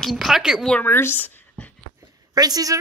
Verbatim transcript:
pocket warmers. Right, Caesar?